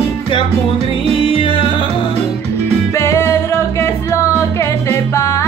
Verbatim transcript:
nunca podría. Pedro, ¿qué es lo que te pasa?